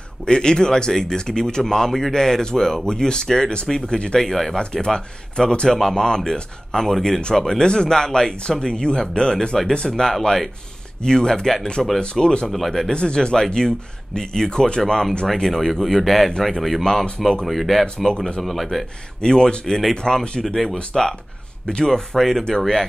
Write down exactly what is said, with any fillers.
Even like I say, this could be with your mom or your dad as well. When you're scared to speak because you think like if I if I if I go tell my mom this, I'm going to get in trouble. And this is not like something you have done. It's like this is not like you have gotten in trouble at school or something like that. This is just like you you caught your mom drinking, or your your dad drinking, or your mom smoking, or your dad smoking, or something like that. And you always, and they promised you that they will stop, but you're afraid of their reaction.